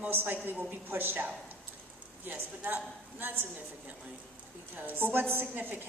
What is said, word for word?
most likely will be pushed out. Yes, but not, not significantly, because... Well, what's significant?